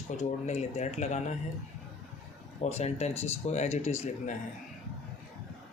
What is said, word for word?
इसको जोड़ने के लिए दैट लगाना है और सेंटेंसेस को एज इट इज़ लिखना है।